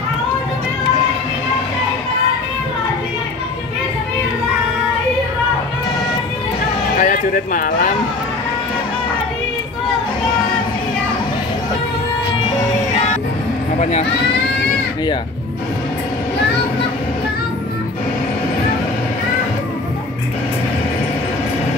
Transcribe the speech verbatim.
Kayak jurit malam. Apanya? Iya.